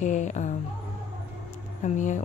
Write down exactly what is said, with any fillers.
আমি